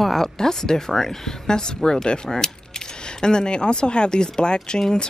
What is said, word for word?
Oh, that's different. That's real different. And then they also have these black jeans